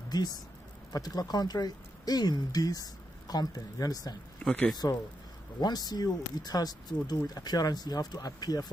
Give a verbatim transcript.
this particular country in this company. You understand? Okay. So once you, it has to do with appearance, you have to appear for